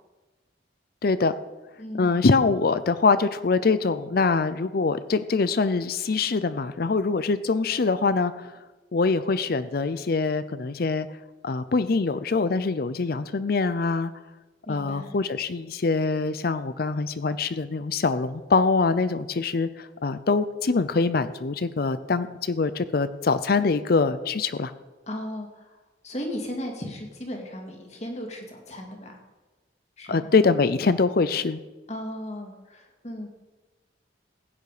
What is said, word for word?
对的。嗯，像嗯。我的话就除了这种，那如果这这个算是西式的嘛，然后如果是中式的话呢，我也会选择一些可能一些，呃，不一定有肉，但是有一些阳春面啊，呃，或明白。者是一些像我刚刚很喜欢吃的那种小笼包啊，那种其实，呃，都基本可以满足这个当这个这个早餐的一个需求啦。哦，所以你现在其实基本上每一天都吃早餐的吧？是呃，吗？对的，每一天都会吃。哦，嗯。